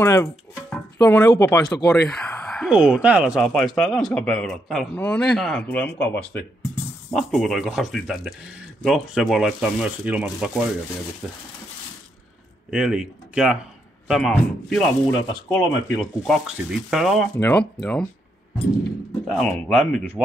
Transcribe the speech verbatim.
Tuommoinen upopaistokori. Joo, täällä saa paistaa kanskanpeurat. Täällä, no niin. Tämähän tulee mukavasti. Mahtuuko toi kasti tänne? No, se voi laittaa myös ilman tuota koria tietysti. Elikkä tämä on tilavuudeltaan kolme pilkku kaksi litraa. Joo, joo. Täällä on lämmitys